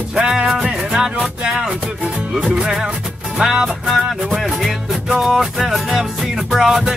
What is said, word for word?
town, and I drove down and took a look around. A mile behind her when I hit the door, said I'd never seen a broad that